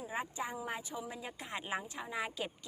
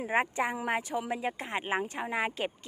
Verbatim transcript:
รักจังมาชมบรรยากาศหลังชาวนาเก็บ